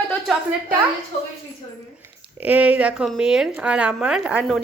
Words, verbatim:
তো চকলেটটা এই দেখো মেয়ের আর আমার আর